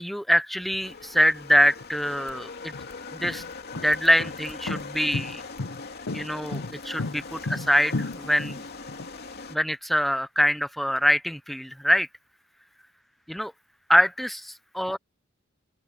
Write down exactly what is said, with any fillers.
you actually said that uh, it this deadline thing should be, you know, it should be put aside when when it's a kind of a writing field, right? You know, artists or